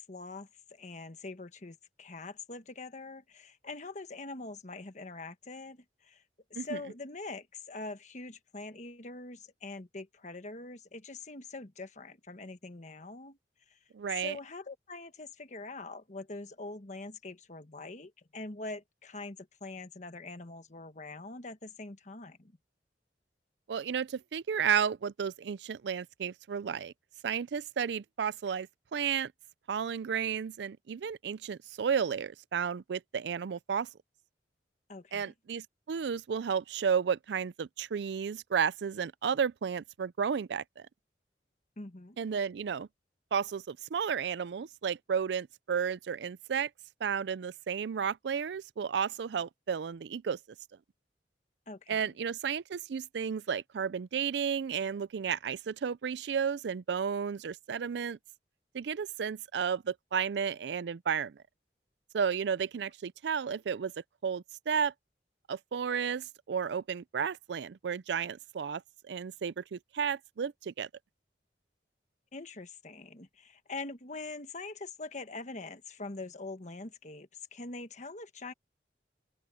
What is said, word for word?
sloths and saber-toothed cats live together and how those animals might have interacted. So Hmm. the mix of huge plant eaters and big predators, it just seems so different from anything now. So Right. how do scientists figure out what those old landscapes were like and what kinds of plants and other animals were around at the same time? Well, you know, to figure out what those ancient landscapes were like, scientists studied fossilized plants, pollen grains, and even ancient soil layers found with the animal fossils. And Okay. these clues will help show what kinds of trees, grasses, and other plants were growing back then. Hmm. And then, you know, fossils of smaller animals like rodents, birds, or insects found in the same rock layers will also help fill in the ecosystem. Okay. And, you know, scientists use things like carbon dating and looking at isotope ratios in bones or sediments to get a sense of the climate and environment. So, you know, they can actually tell if it was a cold steppe, a forest, or open grassland where giant sloths and saber-toothed cats lived together. Interesting. And when scientists look at evidence from those old landscapes, can they tell if giant